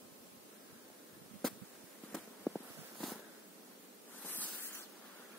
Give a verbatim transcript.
(no speech)